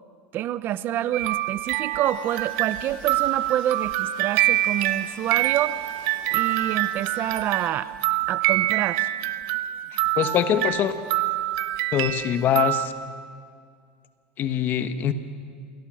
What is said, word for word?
tengo que hacer algo en específico o puede, cualquier persona puede registrarse como usuario y empezar a, a comprar? Pues cualquier persona. Si vas y